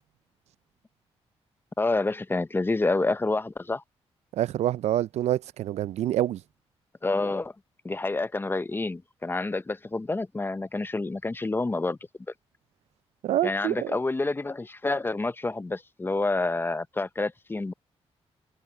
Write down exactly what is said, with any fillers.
اه يا باشا، كانت لذيذة قوي اخر واحدة، صح. اخر واحده اه التو نايتس كانوا جامدين قوي. اه، دي حقيقة كانوا رايقين. كان عندك بس خد بالك، ما ما كانش ما كانش اللي هم برضه خد بالك. اه يعني عندك في- اول ليلة دي ما كانش فيها غير ماتش واحد بس، اللي هو بتوع الثلاثة سين.